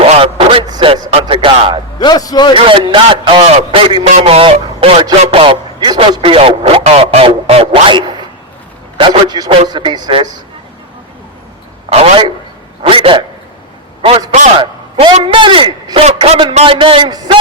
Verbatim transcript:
You are a princess unto God. That's right. You are not a baby mama or a jump off. You're supposed to be a, a, a, a wife. That's what you're supposed to be, sis. Alright? Read that. Verse five. For many shall come in my name,